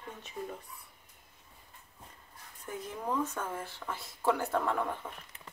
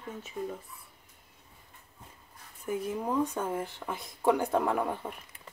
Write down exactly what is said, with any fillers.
bien chulos. Seguimos, a ver, ay, con esta mano mejor.